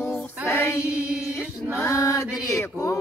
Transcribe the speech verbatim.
Стоишь над рекой.